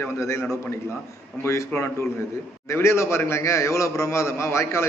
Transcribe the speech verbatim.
வந்து விதைகள் நடவு பண்ணிக்கலாம். ரொம்ப யூஸ்ஃபுல்லான டூலுங்க இது. இந்த வீடியோவில் பாருங்களேங்க எவ்வளோ பிரமாதமாக வாய்க்காலை